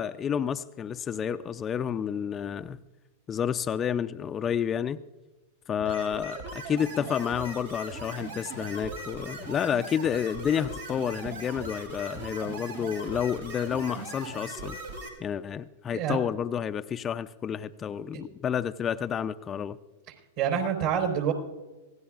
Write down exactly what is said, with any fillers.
ايلون ماسك كان لسه زاير زايرهم من آه، زار السعودية من قريب يعني. فأكيد اتفق معاهم برضو على شواحن تسلا هناك و... لا لا أكيد الدنيا هتتطور هناك جامد، وهيبقى هيبقى برضو لو ده لو ما حصلش أصلا يعني هيتطور يعني برضو، هيبقى في شواحن في كل حتة والبلد هتبقى تدعم الكهرباء. يعني احنا تعالى دلوقتي